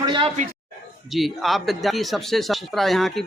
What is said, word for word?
जी। आप विद्या की सबसे सशस्त्र यहाँ की